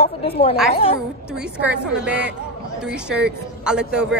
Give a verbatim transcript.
outfit this morning. I threw three skirts on the bed, three shirts. I looked over,